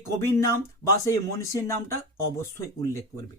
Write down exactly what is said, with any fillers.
কবির নাম বা সেই মনীষীর নামটা অবশ্যই উল্লেখ করবে।